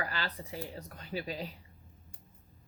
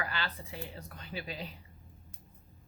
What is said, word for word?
acetate is going to be.